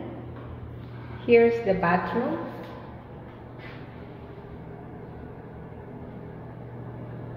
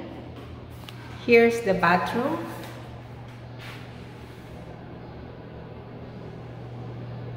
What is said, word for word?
Here's the bathroom.